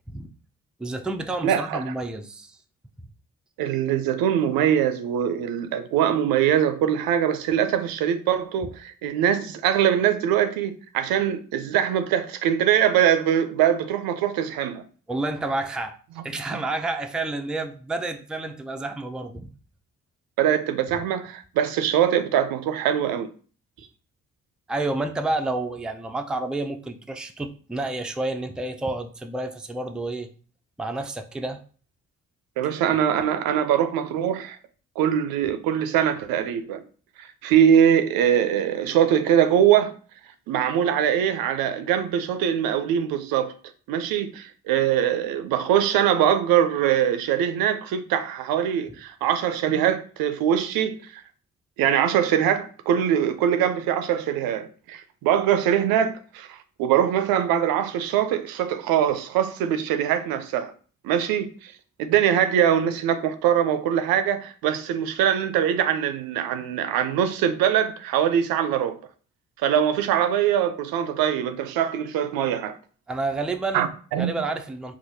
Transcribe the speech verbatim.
والزيتون بتاعهم بصراحة لا، مميز. الزيتون مميز والاجواء مميزه وكل حاجه، بس للاسف الشديد برضه الناس، اغلب الناس دلوقتي عشان الزحمه بتاعت اسكندريه بقت بقت بتروح مطروح تزحمها. والله انت معاك حق انت معاك حق فعلا، ان هي بدأت فعلا تبقى زحمة برضه. بدات تبقى زحمه، بس الشواطئ بتاعت مطروح حلوه قوي. ايوه، ما انت بقى لو يعني لو معاك عربية ممكن تروح شطوط نائية شوية، ان انت ايه تقعد في برايفسي برضه ايه مع نفسك كده. يا باشا انا انا انا بروح مطروح كل كل سنه تقريبا. في آه، شاطئ كده جوه، معمول على ايه، على جنب شاطئ المقاولين بالظبط، ماشي. آه، بخش انا باجر آه، شاليه هناك، في بتاع حوالي عشر شاليهات في وشي. يعني عشر شاليهات، كل كل جنب فيه عشر شاليهات. باجر شاليه هناك، وبروح مثلا بعد العصر الشاطئ الشاطئ خاص خاص بالشاليهات نفسها، ماشي. الدنيا هادية والناس هناك محترمة وكل حاجة، بس المشكلة إن أنت بعيد عن عن عن نص البلد حوالي ساعة إلا ربع. فلو مفيش عربية كل سنة وأنت طيب، أنت مش هتعرف تجيب شوية مية حتى. انا غالبا غالبا عارف المنطقة